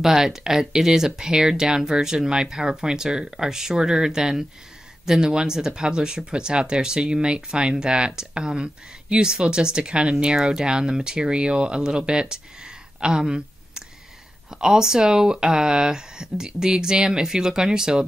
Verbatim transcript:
but uh, it is a pared down version. My PowerPoints are, are shorter than than the ones that the publisher puts out there, so you might find that um, useful just to kind of narrow down the material a little bit. Um, also, uh, the, the exam, if you look on your syllabus,